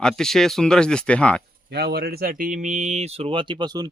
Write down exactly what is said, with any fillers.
अतिशय सुंदर दिसते. हा, या व्हरायटीसाठी मी सुरुवातीपासून